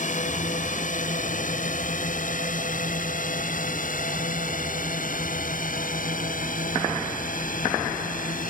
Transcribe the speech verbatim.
(no speech)